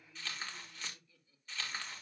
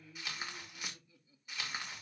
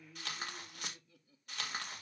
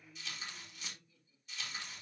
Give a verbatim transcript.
(no speech)